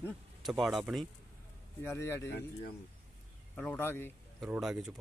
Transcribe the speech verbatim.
चपाड़ अपनी यार रोड़ा की रोड़ा की चपाड़।